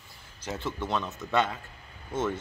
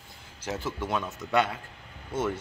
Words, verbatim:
So I took the one off the back. Oh,